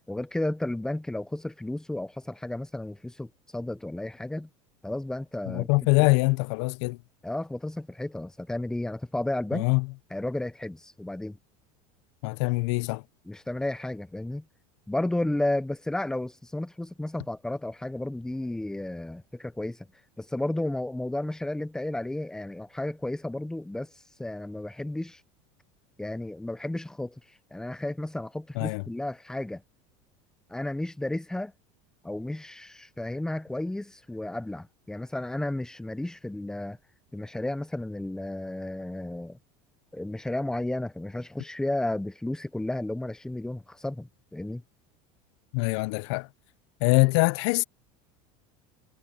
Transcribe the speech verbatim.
وغير كده انت البنك لو خسر فلوسه او حصل حاجه مثلا وفلوسه اتصدت ولا اي حاجه، خلاص بقى انت هتروح في داهية انت خلاص كده. اه خبط راسك في الحيطه. بس هتعمل ايه يعني؟ هترفع قضيه على البنك؟ اه. الراجل هيتحبس وبعدين هتعمل بيه صح. مش هتعمل اي حاجه، فاهمني؟ برضو ال... بس لا، لو استثمرت فلوسك مثلا في عقارات او حاجه، برضو دي آه، فكره كويسه. بس برضو مو... موضوع المشاريع اللي انت قايل عليه يعني او حاجه كويسه برضو، بس انا ما بحبش، يعني ما بحبش اخاطر. يعني انا خايف مثلا احط فلوسي ايوه. كلها في حاجه انا مش دارسها او مش فاهمها كويس وابلع. يعني مثلا انا مش ماليش في ال- في المشاريع مثلا ال- المشاريع معينه، فما ينفعش اخش فيها بفلوسي كلها اللي هم ال عشرين مليون هخسرهم، فاهمني؟ ايوه عندك حق. آه، هتحس